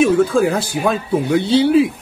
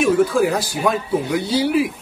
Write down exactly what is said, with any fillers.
有一个特点，他喜欢懂得音律。